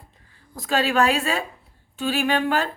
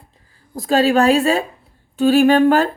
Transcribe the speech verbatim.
उसका रिवाइज है to remember,